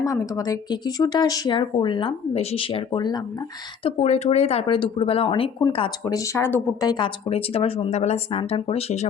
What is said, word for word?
আমি তোমাদেরকে কিছুটা শেয়ার করলাম, বেশি শেয়ার করলাম না। তো পড়ে ঠরে তারপরে দুপুরবেলা অনেকক্ষণ কাজ করেছি, সারা দুপুরটাই কাজ করেছি। তারপর সন্ধ্যাবেলা স্নান টান করে সেসব